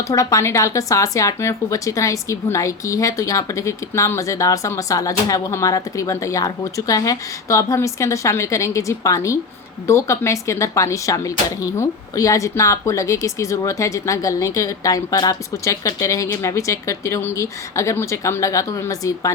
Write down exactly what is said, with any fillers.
थोड़ा पानी डालकर सात से आठ मिनट खूब अच्छी तरह इसकी भुनाई की है। तो यहाँ पर देखिए कितना मज़ेदार सा मसाला जो है वो हमारा तकरीबन तैयार हो चुका है। तो अब हम इसके अंदर शामिल करेंगे जी पानी। दो कप मैं इसके अंदर पानी शामिल कर रही हूँ, या जितना आपको लगे कि इसकी ज़रूरत है, जितना गलने के टाइम पर आप इसको चेक करते रहेंगे, मैं भी चेक करती रहूँगी। अगर मुझे कम लगा तो मैं मज़ीद पानी